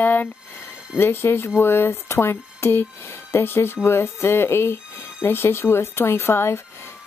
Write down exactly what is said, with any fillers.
And this is worth twenty. This is worth thirty. This is worth twenty-five.